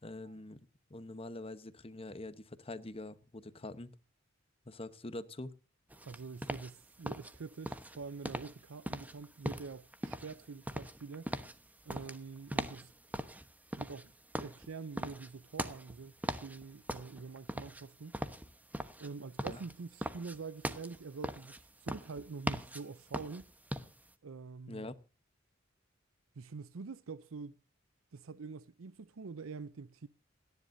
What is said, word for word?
Ähm, und normalerweise kriegen ja eher die Verteidiger rote Karten. Was sagst du dazu? Also ich sehe das echt kritisch, vor allem wenn er rote Karten bekommt, wird er auch gesperrt für die Spiele. Ähm, das wird auch erklären, wieso diese Torarten sind gegen, äh, über manche Mannschaften. Ähm, als Offensivspieler sage ich ehrlich, er sollte sich zurückhalten und nicht so oft faulen. Ähm, Ja. Wie findest du das? Glaubst du, das hat irgendwas mit ihm zu tun oder eher mit dem Team?